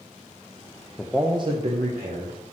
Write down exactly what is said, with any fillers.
The walls had been repaired,